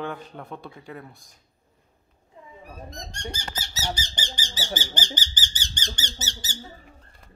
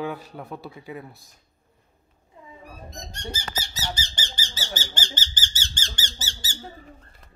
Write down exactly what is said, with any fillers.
lograr la foto que queremos. ¿Sí? Ah, pásale el guante.